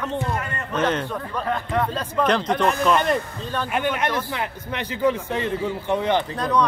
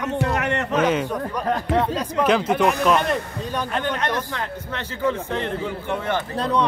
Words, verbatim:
ايه. كم تتوقع؟ الان اسمع اسمع ايش يقول السيد، يقول مقويات